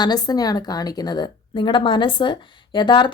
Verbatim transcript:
മനസ്സിനെയാണ് കാണിക്കുന്നത്. നിങ്ങളുടെ മനസ്സ് യഥാർത്ഥ